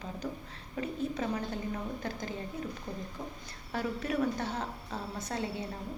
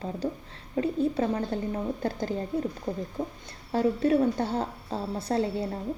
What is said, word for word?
ಬಾರ್ದು ನೋಡಿ, ಈ ಪ್ರಮಾಣದಲ್ಲಿ ನಾವು ತರ್ತರಿಯಾಗಿ ರುಬ್ಕೋಬೇಕು. ಆ ರುಬ್ಬಿರುವಂತಹ ಮಸಾಲೆಗೆ ನಾವು